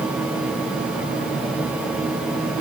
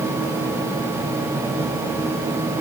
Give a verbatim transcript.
(no speech)